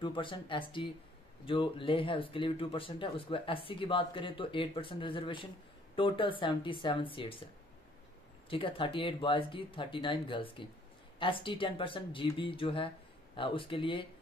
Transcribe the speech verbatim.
Two percent, S T जो ले है उसके लिए भी टू परसेंट है। उसके बाद एस सी की बात करें तो eight percent reservation, total seventy seven seats है, ठीक है, थर्टी एट बॉयज की, थर्टी नाइन गर्ल्स की। S T ten percent, G B जो है उसके लिए